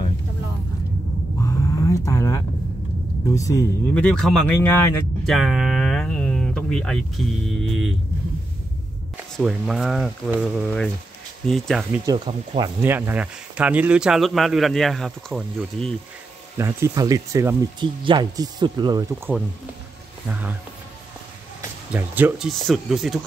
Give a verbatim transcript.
จำลองค่ะว้ายตายละดูสินี่ไม่ได้เข้ามาง่ายๆนะจ๊ะต้อง วี ไอ พี สวยมากเลยนี่จากมีเจอคำขวัญเนี่ยนะฐานนี้ลือชารถม้าลือรันเนี่ยครับทุกคนอยู่ที่นะที่ผลิตเซรามิกที่ใหญ่ที่สุดเลยทุกคนนะคะใหญ่เยอะที่สุดดูสิทุก